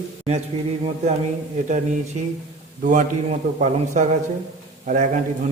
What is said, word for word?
পেঁয়াজ পিঁড়ির মধ্যে আমি এটা নিয়েছি দু আঁটির মতো পালং শাক আছে আর এক আঁটি